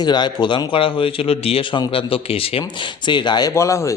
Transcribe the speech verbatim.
রায় প্রদান করা হয়েছিল ডিএ সংক্রান্ত কেসে, সেই রায়ে বলা হয়েছে